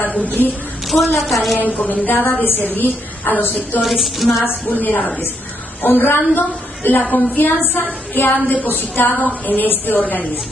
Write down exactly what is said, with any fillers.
a cumplir con la tarea encomendada de servir a los sectores más vulnerables, honrando la confianza que han depositado en este organismo.